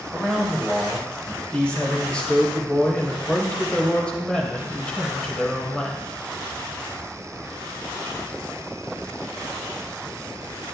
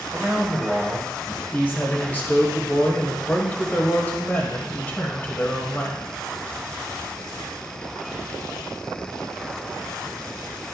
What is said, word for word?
Around the wall, these having bestowed the boy in accordance with their lord's commandment, returned to their own land.